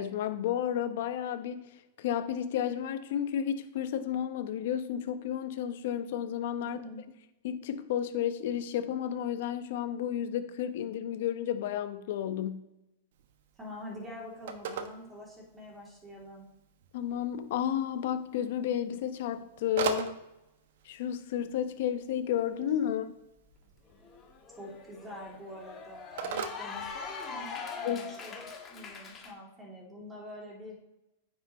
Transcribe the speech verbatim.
var. Bu ara bayağı bir kıyafet ihtiyacım var çünkü hiç fırsatım olmadı biliyorsun. Çok yoğun çalışıyorum son zamanlarda ve hiç çıkıp alışveriş yapamadım. O yüzden şu an bu yüzde kırk indirimi görünce bayağı mutlu oldum. Tamam hadi gel bakalım o zaman talaş etmeye başlayalım. Tamam. Aa bak gözüme bir elbise çarptı. Şu sırtı açık elbiseyi gördün mü? Çok güzel bu arada. Evet. Şu an seni bununla böyle bir